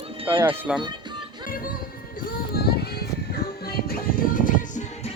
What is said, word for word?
তাই আসলাম।